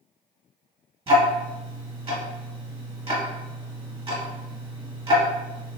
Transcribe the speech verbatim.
(no speech)